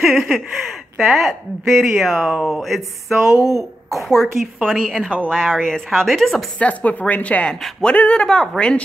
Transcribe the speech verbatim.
That video, it's so quirky, funny, and hilarious how they're just obsessed with Rin Chan. What is it about Rin Chan?